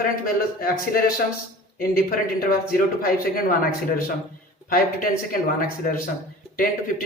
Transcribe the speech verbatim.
different accelerations in different intervals, zero to five second one acceleration, five to ten second one acceleration, ten to fifteen